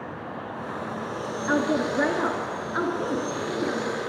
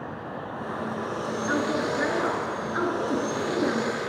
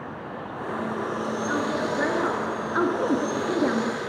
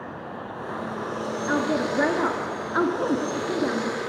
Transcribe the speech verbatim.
I'll get it right up. I'll get it. Sit down.